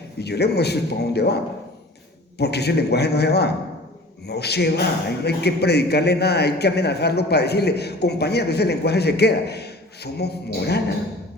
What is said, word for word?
Y yo le muestro para dónde va, porque ese lenguaje no se va, no se va, ahí no hay que predicarle nada, hay que amenazarlo para decirle, compañero, ese lenguaje se queda. Somos morales.